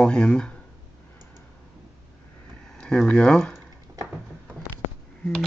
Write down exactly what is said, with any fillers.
him. Here we go.